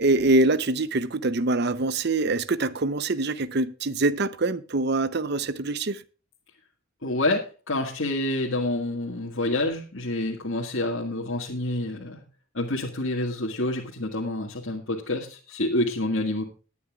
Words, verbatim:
Et et là, tu dis que du coup, tu as du mal à avancer. Est-ce que tu as commencé déjà quelques petites étapes quand même pour, heu, atteindre cet objectif? Ouais, quand j'étais dans mon voyage, j'ai commencé à me renseigner, heu, un peu sur tous les réseaux sociaux. J'écoutais notamment certains podcasts. C'est eux qui m'ont mis à niveau.